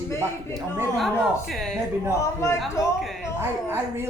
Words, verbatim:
Maybe, maybe not. Maybe not. Okay. Maybe not. Oh my God. I'm okay. I, I really